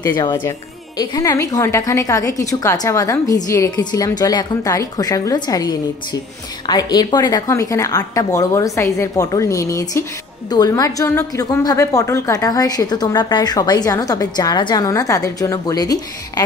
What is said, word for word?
তে যাওয়া যাক। এখানে আমি ঘন্টাখানেক আগে কিছু কাঁচা বাদাম ভিজিয়ে রেখেছিলাম জলে, এখন তারই খোসাগুলো ছাড়িয়ে নিচ্ছি। আর এরপরে দেখো আমি এখানে আটটা বড় বড় সাইজের পটল নিয়ে নিয়েছি। দোলমার জন্য কীরকমভাবে পটল কাটা হয় সে তো তোমরা প্রায় সবাই জানো, তবে যারা জানো না তাদের জন্য বলে দিই।